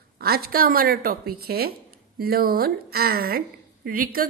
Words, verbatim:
आज का हमारा टॉपिक है लर्न एंड रिकॉग्नाइज